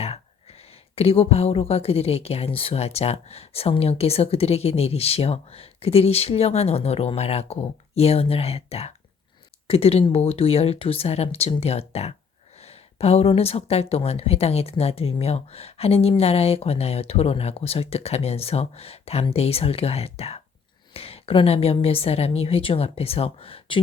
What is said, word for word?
그리고 바오로가 그들에게 안수하자 성령께서 그들에게 내리시어 그들이 신령한 언어로 말하고 예언을 하였다. 그들은 모두 열두 사람쯤 되었다. 바오로는 석 달 동안 회당에 드나들며 하느님 나라에 관하여 토론하고 설득하면서 담대히 설교하였다. 그러나 몇몇 사람이 회중 앞에서